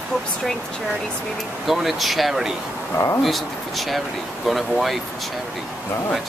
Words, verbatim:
Hope Strength charities, maybe. Going to charity. Ah. Do something for charity. Going to Hawaii for charity. Ah.